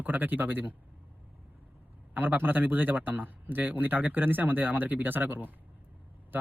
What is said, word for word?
লক্ষ টাকা কীভাবে দেবো? আমার বাপ মারা আমি বুঝাইতে পারতাম না যে উনি টার্গেট করে নিছে আমাদের আমাদেরকে বিটা ছাড়া করবো।